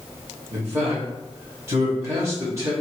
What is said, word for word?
In fact, to have passed the ten